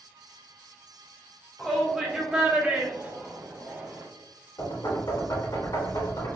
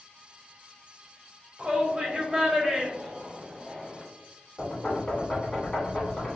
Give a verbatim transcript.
Holy humanity!